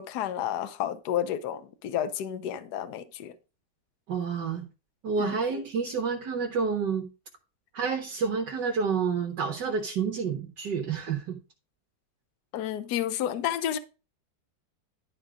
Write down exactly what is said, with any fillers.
看了好多这种比较经典的美剧。哇，我嗯，还挺喜欢看那种，还喜欢看那种搞笑的情景剧。嗯，比如说，但就是